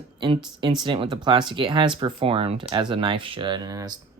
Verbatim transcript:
in incident with the plastic, it has performed as a knife should, and has